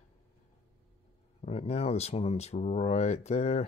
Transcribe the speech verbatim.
Right now, this one's right there.